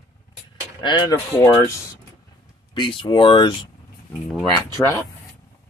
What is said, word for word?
And of course, Beast Wars Rat Trap.